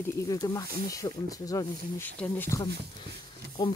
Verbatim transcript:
die Igel gemacht und nicht für uns. Wir sollten sie nicht ständig drum rum